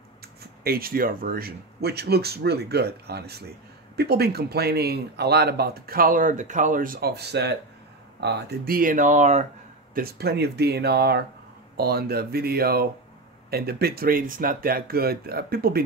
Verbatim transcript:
H D R version, which looks really good, honestly. People been complaining a lot about the color, the color's offset, uh, the D N R, there's plenty of D N R on the video, and the bitrate is not that good. Uh, people been